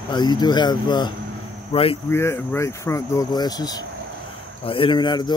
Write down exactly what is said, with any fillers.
Uh, you do have uh, right rear and right front door glasses. Uh, in and out of door.